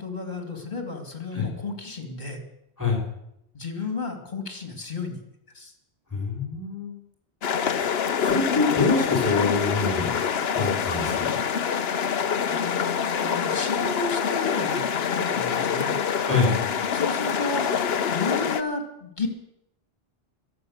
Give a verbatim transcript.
言葉があるとすれば、それはもう好奇心で、はい、自分は好奇心が強い人間です。うーん。どうしてそれを思ったんですか？仕事をしているので、はい、そうするといろんなぎ